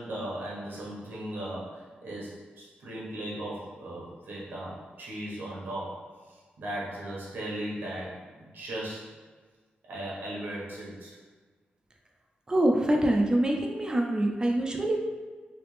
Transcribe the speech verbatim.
uh, and something uh, is sprinkling of uh, with uh, cheese on top. That's a stelly that just uh, elevates it. Oh, feta, you're making me hungry. I usually